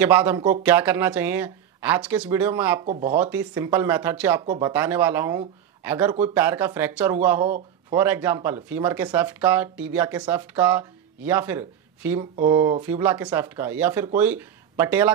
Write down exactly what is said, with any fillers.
के बाद हमको क्या करना चाहिए, आज के इस वीडियो में आपको बहुत ही सिंपल मेथड से आपको बताने वाला हूँ। अगर कोई पैर का फ्रैक्चर हुआ हो, फॉर एग्जांपल फीमर के शेफ्ट का, टीबिया के शेफ्ट का, या फिर फीम ओ, फीबुला के शेफ्ट का, या फिर कोई पटेला